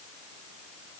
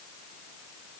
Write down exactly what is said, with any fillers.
(no speech)